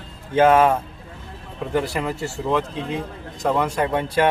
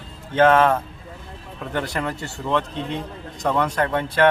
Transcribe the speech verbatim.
या प्रदर्शनाची सुरुवात केली. चव्हाण साहेबांच्या